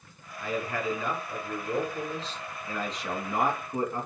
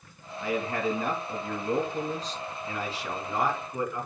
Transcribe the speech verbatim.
I have had enough of your willfulness, and I shall not put up